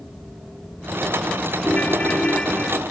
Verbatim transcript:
(no speech)